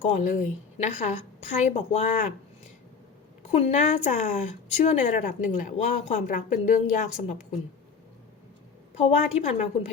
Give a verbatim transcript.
ก่อนเลยนะคะไพ่บอกว่าคุณน่าจะเชื่อในระดับหนึ่งแหละว่าความรักเป็นเรื่องยากสำหรับคุณเพราะว่าที่ผ่านมาคุณ